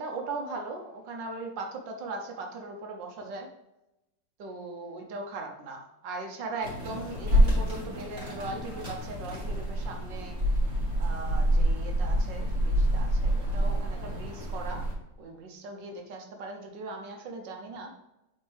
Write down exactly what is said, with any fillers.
ওটাও ভালো, ওখানে আবার ওই পাথর টাথর আছে, পাথরের উপরে বসা যায়, তো ওইটাও খারাপ না। আর এছাড়া একদম ইরানি পর্যন্ত গেলে যে রয়্যাল টিউলিপ আছে, রয়্যাল টিউলিপের সামনে যে ইয়েটা আছে, ব্রিজটা আছে, ওটাও ওখানে একটা ব্রিজ করা, ওই ব্রিজটাও গিয়ে দেখে আসতে পারেন। যদিও আমি আসলে জানি না